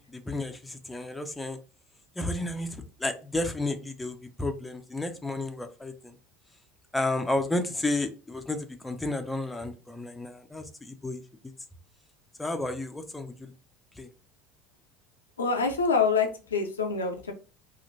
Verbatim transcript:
They bring electricity and you're just hearing, yeah, but then I mean, like, definitely there will be problems. The next morning we're fighting. Um, I was going to say it was going to be container don't land, but I'm like, nah, that's too Igbo-ish a bit. So how about you? What song would you play? Well, I feel I would like to play a song that will keep